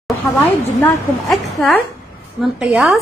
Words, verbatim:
حبايب جبنا لكم اكثر من قياس